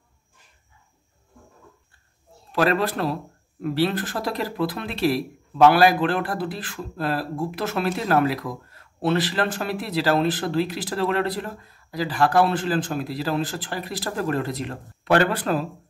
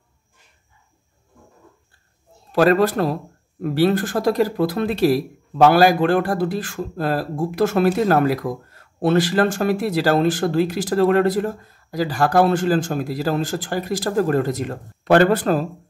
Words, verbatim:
পরের প্রশ্ন, বিংশ শতকের প্রথম দিকে বাংলায় গড়ে ওঠা দুটি গুপ্ত সমিতির নাম লেখো। অনুশীলন সমিতি, যেটা উনিশশো দুই খ্রিস্টাব্দে গড়ে উঠেছিল, আচ্ছা ঢাকা অনুশীলন সমিতি, যেটা উনিশশো ছয় খ্রিস্টাব্দে গড়ে উঠেছিল। পরের প্রশ্ন,